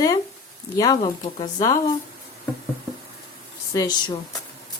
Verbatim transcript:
Все, я вам показала все, що